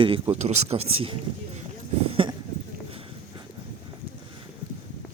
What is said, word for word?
Рік у Трускавці.